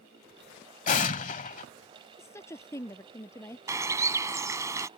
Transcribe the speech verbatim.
Such a thing never came into my head.